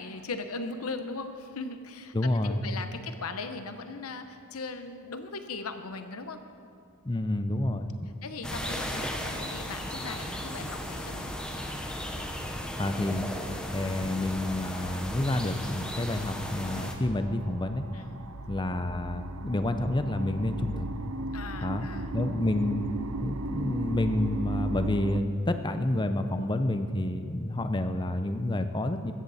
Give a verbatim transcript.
chưa được ưng mức lương, đúng không? Đúng Ấn thì rồi. vậy là cái kết quả đấy thì nó vẫn, a, chưa đúng với kỳ vọng của mình, có đúng không? Ừm, ừm, đúng rồi. Thế thì trong cái quá trình này thì bạn rút ra được những bài học gì? À, thì, ờ, mình, à, rút ra được cái bài học, ờ, khi mà đi phỏng vấn ấy, Ừm. là điều quan trọng nhất là mình nên trung thực. À, Đó, à. nếu mình mình mà bởi vì tất cả những người mà phỏng vấn mình thì họ đều là những người có rất nhiều